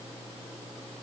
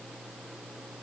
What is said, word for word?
(no speech)